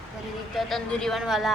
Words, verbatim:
मेरे लिए तो तंदूरी बनवाला